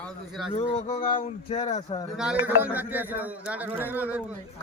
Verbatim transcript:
నువ్వు ఒక ఉంచారా సార్